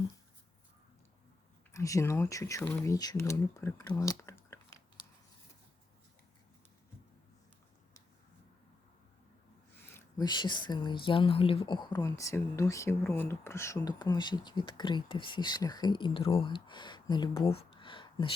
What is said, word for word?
жіночу, чоловічу долю перекриваю, перекриваю. Вищі сили, янголів-охоронців, духів роду, прошу, допоможіть відкрити всі шляхи і дороги на любов, на